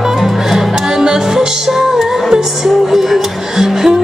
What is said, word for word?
I'm official and the